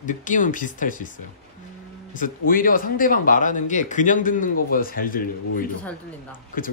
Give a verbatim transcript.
느낌은 비슷할 수 있어요. 음. 그래서 오히려 상대방 말하는 게 그냥 듣는 것보다 잘 들려요. 오히려 잘 들린다. 그쵸.